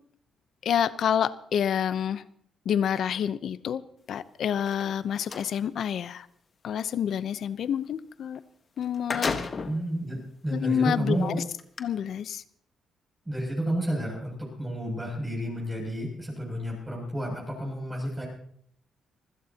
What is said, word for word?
Ya, kalau yang dimarahin itu pa eee, masuk SMA ya, kelas sembilan SMP mungkin ke umur Mmm, dan dan dari situ lima kamu belas, enam belas. dari situ kamu sadar untuk mengubah diri menjadi sepenuhnya perempuan? Apa kamu masih kayak